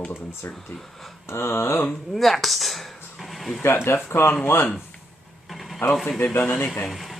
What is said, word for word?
of uncertainty. Um, Next! We've got DEF CON one. I don't think they've done anything.